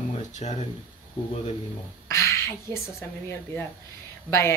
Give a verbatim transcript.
Vamos a echar el jugo de limón. Ay, eso se me había olvidado. Vaya.